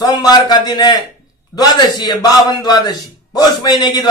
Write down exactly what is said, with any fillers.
सोमवार का दिन है द्वादशी है, बावन द्वादशी, पौष महीने की